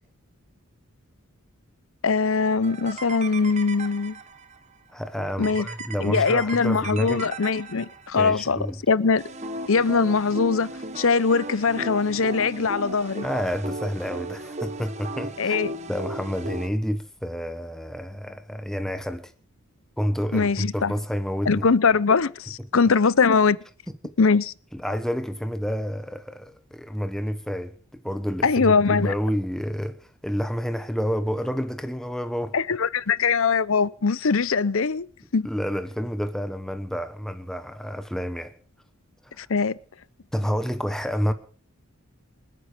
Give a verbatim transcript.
آم، مثلا آم، ميت. لو يا يا مشروع ابن تحطها في المحظوظة، دماغك. ميت ميت خلاص ماشي خلاص، قول. يا ابن يا ابن المحظوظة، شايل ورك فرخة وانا شايل عجل على ظهري. اه ده سهل أوي ده. ايه. ده محمد هنيدي في آه، يا أنا يا خالتي. كنت ماشي صح. الكونترباس هيموتني. الكونترباس كونترباس هيموت. ماشي. عايز اقول لك الفيلم ده مليان افيهات برضه، الافيه ايوه، ما الحلو انا قوي. اللحمه هنا حلوه قوي يا بابا، الراجل ده كريم قوي يا بابا. الراجل ده كريم قوي يا بابا، بص الريش قد ايه. لا لا الفيلم ده فعلا منبع منبع افلام يعني. فات. طب هقول لك واحد أما